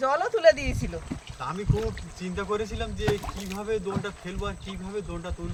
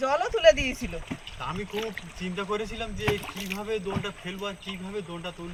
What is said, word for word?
জলও তুলে দিয়েছিল। আমি খুব চিন্তা করেছিলাম যে কিভাবে দোনটা ফেলবো আর কিভাবে দোনটা তুলবো।